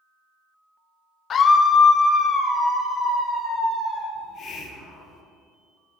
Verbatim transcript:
(no speech)